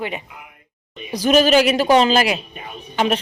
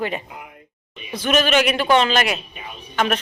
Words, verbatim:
জোরে জোরে কিন্তু কম লাগে আমরা